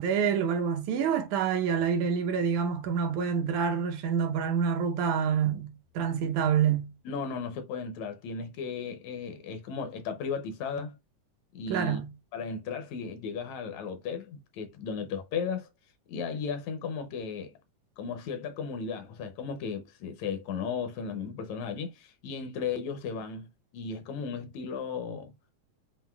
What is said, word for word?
hotel o algo así, o está ahí al aire libre, digamos que uno puede entrar yendo por alguna ruta transitable. No, no, no se puede entrar. Tienes que, eh, es como, está privatizada y Claro. para entrar, si llegas al, al hotel que, donde te hospedas y allí hacen como que, como cierta comunidad, o sea, es como que se, se conocen las mismas personas allí y entre ellos se van y es como un estilo